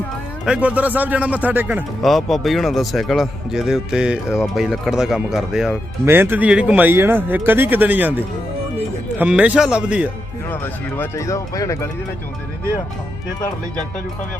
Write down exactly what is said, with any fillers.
ਇਹ ਗੁਰਦੁਆਰਾ ਸਾਹਿਬ ਜਾਣਾ ਮੱਥਾ ਟੇਕਣ। ਆ ਬਾਬਾ ਜੀ ਹੁਣਾਂ ਦਾ ਸਾਈਕਲ ਆ ਜਿਹਦੇ ਉੱਤੇ ਬਾਬਾ ਜੀ ਲੱਕੜ ਦਾ ਕੰਮ ਕਰਦੇ ਆ। ਮਿਹਨਤ ਦੀ ਜਿਹੜੀ ਕਮਾਈ ਹੈ ਨਾ ਇਹ ਕਦੀ ਕਿਤੇ ਨਹੀਂ ਜਾਂਦੀ, ਹਮੇਸ਼ਾ ਲੱਭਦੀ ਆ। ਉਹਨਾਂ ਦਾ ਆਸ਼ੀਰਵਾਦ ਚਾਹੀਦਾ। ਬਾਬਾ ਜੀ ਹੁਣੇ ਗਲੀ ਦੇ ਵਿੱਚ ਆਉਂਦੇ ਰਹਿੰਦੇ ਆ ਤੇ ਤੁਹਾਡੇ ਲਈ ਜੈਕਟਾਂ ਜੁਕਟਾਂ ਵੀ